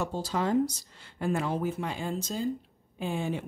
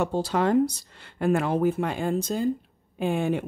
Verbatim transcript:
couple times, and then I'll weave my ends in, and it